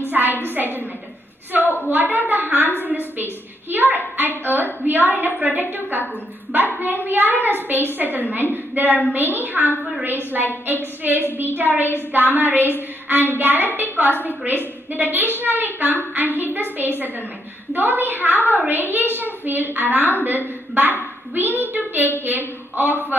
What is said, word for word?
inside the settlement. So what are the harms in the space? Here at Earth, we are in a protective cocoon. But when we are in a space settlement, there are many harmful rays like X-rays, beta rays, gamma rays and galactic cosmic rays that occasionally come and hit the space settlement. Though we have a radiation field around it, but we need to take care of